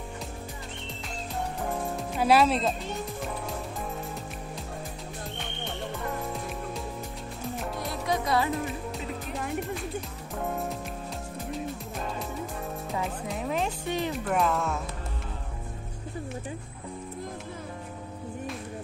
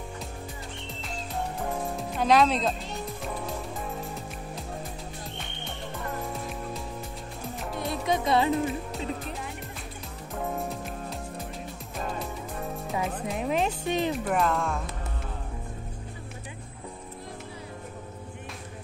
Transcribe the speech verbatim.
അനാമിക കാണും That's name is zebra.